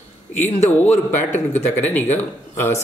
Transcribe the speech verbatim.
இந்த ஒவ்வொரு பேட்டர்னுக்கு தக்கன நீங்கள்